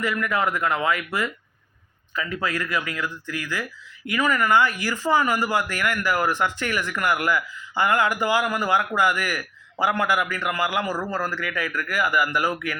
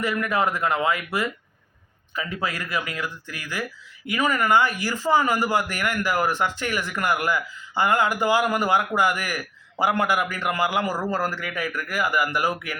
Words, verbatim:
Eliminate ஆகிறதுக்கான வாய்ப்பு கண்டிப்பாக இருக்குது அப்படிங்கிறது தெரியுது. இன்னொன்று என்னென்னா, இர்ஃபான் வந்து பார்த்தீங்கன்னா இந்த ஒரு சர்ச்சையில் சிக்கினார்ல, அதனால் அடுத்த வாரம் வந்து வரக்கூடாது, வரமாட்டார் அப்படின்ற மாதிரிலாம் ஒரு ரூமர் வந்து கிரியேட் ஆகிட்டு இருக்கு. அது அந்தளவுக்கு